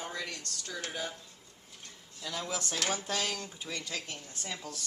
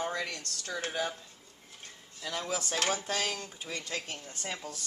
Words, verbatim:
already and stirred it up. And I will say one thing, between taking the samples